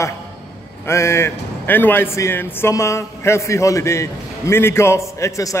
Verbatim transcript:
Uh, N Y C N Summer Healthy Holiday Mini Golf Exercise.